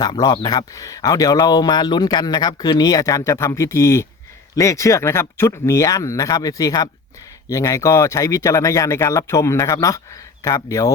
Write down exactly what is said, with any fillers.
สามรอบนะครับเอาเดี๋ยวเรามาลุ้นกันนะครับคืนนี้อาจารย์จะทำพิธีเลขเชือกนะครับชุดหนีอั้นนะครับ เอฟ ซี ครับยังไงก็ใช้วิจารณญาณในการรับชมนะครับเนาะครับเดี๋ยว